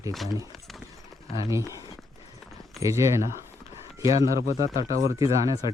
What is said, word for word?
ठिकाणी. आणि हे जे आहे ना, या नर्मदा तटावरती जाण्यासाठी